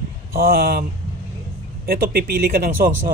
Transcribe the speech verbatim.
Um, ito, pipili ka ng sauce.